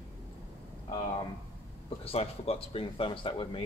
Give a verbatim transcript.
um, because I forgot to bring the thermostat with me.